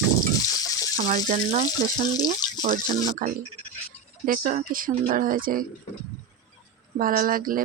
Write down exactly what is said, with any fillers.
আমার জন্য বেসন দিয়ে, ওর জন্য কালি। দেখো কি সুন্দর হয়েছে। ভালো লাগলে